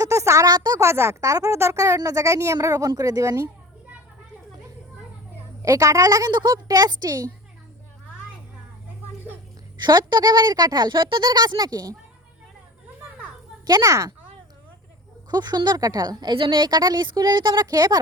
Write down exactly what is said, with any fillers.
তো সারা তো গজাক, তারপরে দরকার অন্য জায়গায় নিয়ে আমরা রোপণ করে দিবানি। এই কাঁঠালটা কিন্তু খুব টেস্টি। সত্যকে বাড়ির কাঁঠাল, সত্যদের গাছ নাকি কেনা? খুব সুন্দর কাঁঠাল, এই জন্য এই কাঁঠাল স্কুলে তো আমরা খেয়ে পারবো।